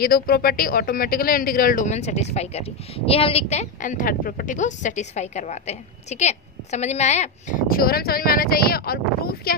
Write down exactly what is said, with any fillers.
ये दो property automatically integral domain satisfy कर रही, ये हम लिखते हैं एंड थर्ड प्रॉपर्टी को सेटिस्फाई करवाते हैं। ठीक है, समझ में आया? थ्योरम समझ में आना चाहिए और प्रूफ क्या